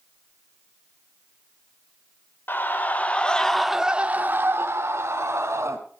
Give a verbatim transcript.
(no speech)